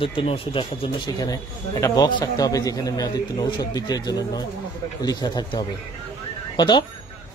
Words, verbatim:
মেয়াদোত্তীর্ণ ওষুধ রাখার জন্য সেখানে একটা বক্স রাখতে হবে যেখানে মেয়াদোত্তীর্ণ ঔষধ বিক্রির জন্য নয় লেখা থাকতে হবে। কত